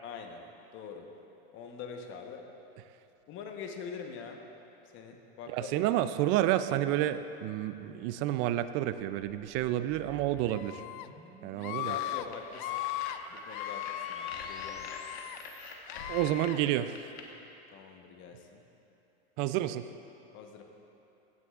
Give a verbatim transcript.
Aynen doğru. Onda beş abi. Umarım geçebilirim ya. Senin. Bak. Ya senin ama sorular biraz hani böyle insanı muallakta bırakıyor. Böyle bir, bir şey olabilir ama o da olabilir. Yani anladın mı? O zaman geliyor. Tamamdır gelsin. Hazır mısın?